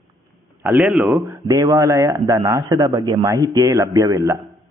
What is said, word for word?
ಅಲ್ಲೆಲ್ಲೂ ದೇವಾಲಯದ ನಾಶದ ಬಗ್ಗೆ ಮಾಹಿತಿಯೇ ಲಭ್ಯವಿಲ್ಲ.